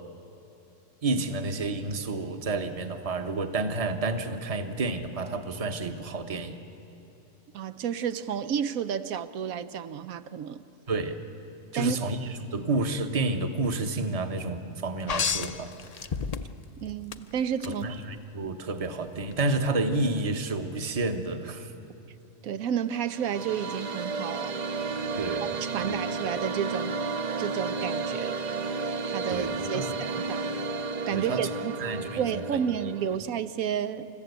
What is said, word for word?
疫情的那些因素在里面的话，如果单看单纯看一部电影的话，它不算是一部好电影。啊，就是从艺术的角度来讲的话，可能，对，就是从艺术的故事、电影的故事性啊那种方面来说的话，嗯，但是从不算是一部特别好的电影，但是它的意义是无限的。对他能拍出来就已经很好了，对，传达出来的这种这种感觉，他的一些想法，感觉也会后面留下一些